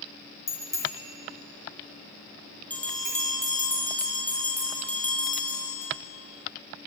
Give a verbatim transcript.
(no speech)